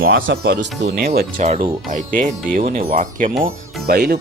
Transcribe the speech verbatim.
మోసపరుస్తూనే వచ్చాడు. అయితే దేవుని వాక్యము బయలు